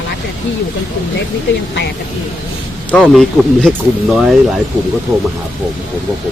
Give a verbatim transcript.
แต่ที่อยู่กันกลุ่มเล็กนี่ก็ยังแตกกันอีกก็มีกลุ่มเล็กกลุ่มน้อยหลายกลุ่มก็โทรมาหาผมผมบอกผม